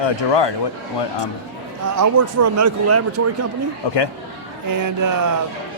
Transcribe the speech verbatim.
Uh, Gerard, what? What? Um. Uh, I work for a medical laboratory company. Okay. And uh,